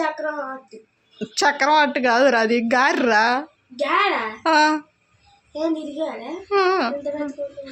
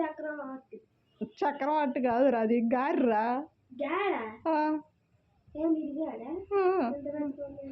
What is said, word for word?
చక్రం అట్టు చక్రం అట్టు కాదురా అది గారెరా. గారా ఏంది ఇది? గారా